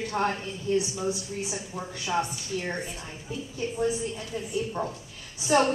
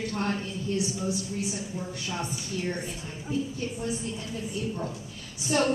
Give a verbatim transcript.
taught in his most recent workshops here in, I think it was the end of April. So